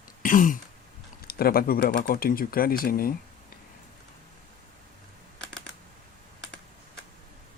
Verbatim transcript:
Terdapat beberapa coding juga di sini.